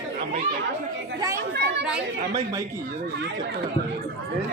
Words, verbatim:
అమ్మాయికి మైకి